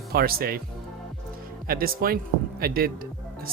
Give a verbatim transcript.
Parsec. At this point, I did